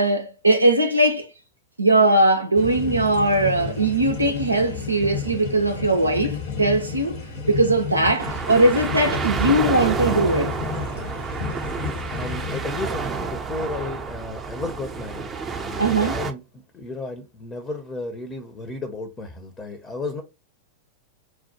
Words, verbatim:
Uh, i- is it like you're doing your uh, you take health seriously because of your wife tells you because of that, or is it that you want to do it? Um, I tell you something. Before I uh, ever got married, Uh-huh. I, you know, I never uh, really worried about my health. I, I was not,